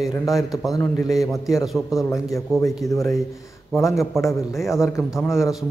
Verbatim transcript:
இரண்டாயிரத்து பதினொன்றிலே மத்திய அரசு ஒப்புதல் வழங்கிய கோவைக்கு இதுவரை வழங்கப்படவில்லை. அதற்கும் தமிழக அரசு